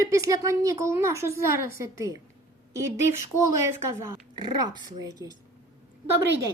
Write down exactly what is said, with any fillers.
Після канікул нащо зараз іти? Іди в школу, я сказав. Рабство якесь. Добрий день.